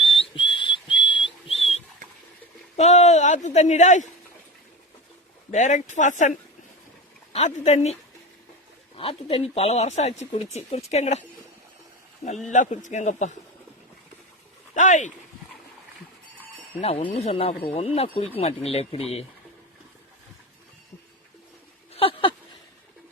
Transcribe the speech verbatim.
ஆத்து தண்ணிடா, டைரக்ட் பாசன் ஆத்து தண்ணி. ஆத்து தண்ணி பல வருஷம் ஆச்சு குடிச்சு. குடிச்சுக்கங்கடா, நல்லா குடிச்சுக்கங்கப்பா. டாய் என்ன ஒன்னு சொன்னா அப்புறம் ஒன்னா குடிக்க மாட்டீங்களே எப்படி?